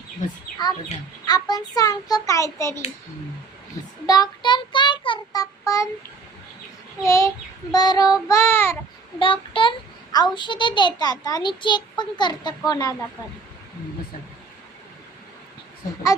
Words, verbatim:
आपण सांगतो काहीतरी. डॉक्टर काय करतात पण? हे बरोबर, डॉक्टर औषधे देतात आणि चेक पण करतात कोणाला पण.